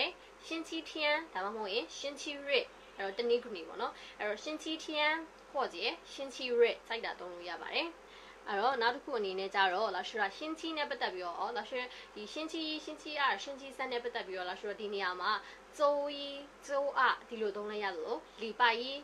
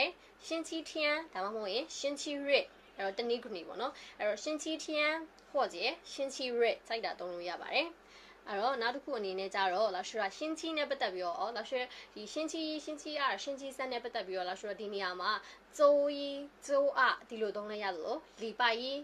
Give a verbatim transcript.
星期天ဒါမှမဟုတ်ရင်星期日အဲ့တော့တနည်းခုနေပေါ့နော်အဲ့တော့星期天或者星期日စိုက်တာသုံးလို့ရပါတယ်အဲ့တော့နောက်တစ်ခုအနေနဲ့ကြတော့老师က星期နဲ့ပတ်သက်ပြီးတော့ဩ老师ဒီ星期一星期二星期三နဲ့ပတ်သက်ပြီးတော့老师ဒီနေရာမှာ周一周二ဒီလိုသုံးလိုက်ရလို့礼拜一